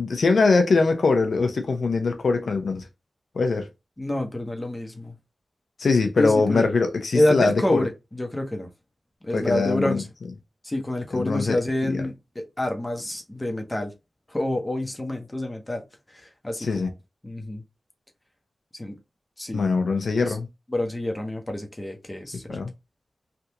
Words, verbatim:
Sí, una idea que llame cobre, o estoy confundiendo el cobre con el bronce. Puede ser. No, pero no es lo mismo. Sí, sí, Pues sí, pero me pero refiero, existe edad la edad del de cobre. cobre, yo creo que no. Es Puede que la edad de sea bronce. bronce. Sí. Sí, con el El cobre no se bronce y ya. hacen eh, armas de metal o, o instrumentos de metal, así Sí, sí. como... ujú, sí, sí, Bueno, bronce, es hierro. bronce y hierro a mí me parece que, que es, Sí, ¿cierto? claro.